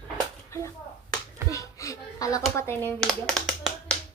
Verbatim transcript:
Kala ko patay na yung video.